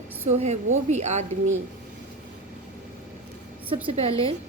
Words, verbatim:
सो है वो भी आदमी। सबसे पहले